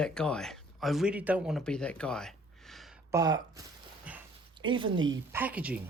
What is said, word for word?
that guy. I really don't want to be that guy. But even the packaging